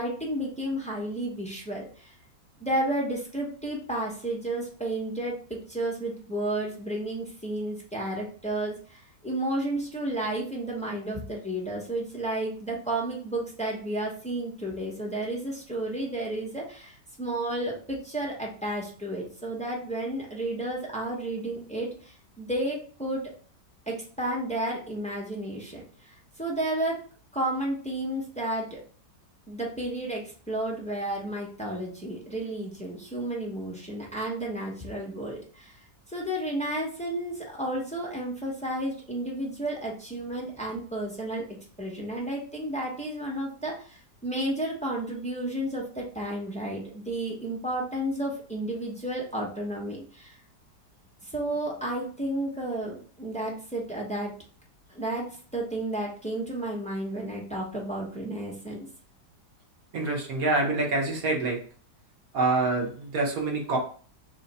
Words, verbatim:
Writing became highly visual. There were descriptive passages, painted pictures with words, bringing scenes, characters, emotions to life in the mind of the reader. So it's like the comic books that we are seeing today. So there is a story, there is a small picture attached to it, so that when readers are reading it, they could expand their imagination. So there were common themes that the period explored were mythology, religion, human emotion, and the natural world. So the Renaissance also emphasized individual achievement and personal expression, and I think that is one of the major contributions of the time, right? The importance of individual autonomy. So I think uh, that's it. Uh, that that's the thing that came to my mind when I talked about Renaissance. Interesting. Yeah, I mean, like as you said, like uh, there are so many co-